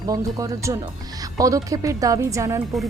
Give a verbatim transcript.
বন্ধ করার জন্য পদক্ষেপের দাবি জানান